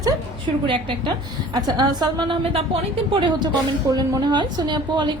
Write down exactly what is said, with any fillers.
শুরু করি একটা একটা। আচ্ছা, সালমান আহমেদ আপু অনেকদিন পরে হচ্ছে কমেন্ট করলেন মনে হয়। সোনিয়া আপু ওয়ালাইকুম